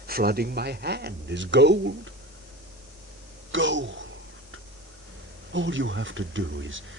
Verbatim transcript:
Flooding my hand is gold. Gold. All you have to do is